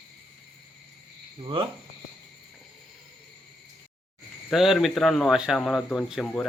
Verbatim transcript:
तर मित्रांनो अशा आम्हाला दोन चेंबोऱ्या